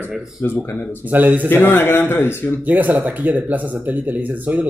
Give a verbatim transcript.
Los bucaneros. Sí. O sea, le dices. Tiene una gran tradición. Llegas a la taquilla de Plaza Satélite y le dices, soy de los